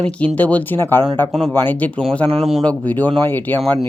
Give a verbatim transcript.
আমি কিনতে বলছি না, কারণ এটা কোনো বাণিজ্যিক প্রমোশনালমূলক ভিডিও নয়। এটি আমার